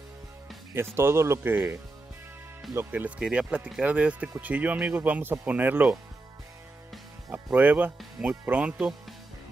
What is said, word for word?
es todo lo que, lo que les quería platicar de este cuchillo, amigos. Vamos a ponerlo a prueba muy pronto.